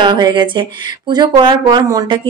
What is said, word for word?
হয়ে গেছে। পুজো করার পর মনটা কি